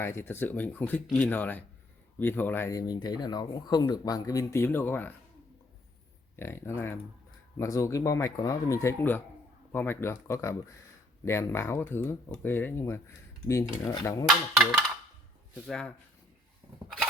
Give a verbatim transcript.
thì thật sự mình không thích pin màu này. Pin màu này thì mình thấy là nó cũng không được bằng cái pin tím đâu các bạn ạ. Đấy, nó làm mặc dù cái bo mạch của nó thì mình thấy cũng được, bo mạch được, có cả đèn báo các thứ ok đấy, nhưng mà pin thì nó đóng rất là thiếu. Thực ra